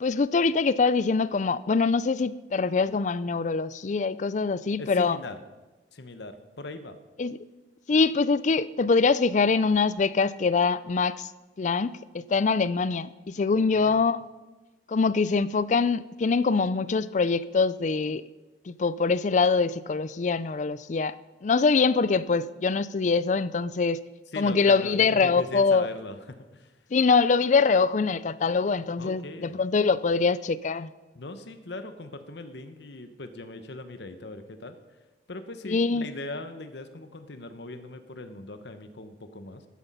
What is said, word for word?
Pues justo ahorita que estabas diciendo como, bueno, no sé si te refieres como a neurología y cosas así, Es pero similar, similar. Por ahí va. es, sí, pues es que te podrías fijar en unas becas que da Max Planck, está en Alemania, y según Ok. yo, como que se enfocan, tienen como muchos proyectos de tipo por ese lado de psicología, neurología. No sé bien porque pues yo no estudié eso, entonces Sí, como no, que lo claro, vi de es difícil reojo. saberlo. Sí, no, lo vi de reojo en el catálogo, Ok. entonces de pronto lo podrías checar. No, sí, claro, compárteme el link y pues ya me echo la miradita a ver qué tal. Pero pues sí, la Sí, idea, la idea es como continuar moviéndome por el mundo académico un poco más.